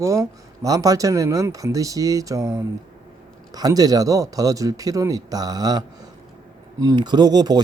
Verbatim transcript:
만 팔천 원에는 반드시 좀 반절이라도 덜어줄 필요는 있다. 음, 그러고 보고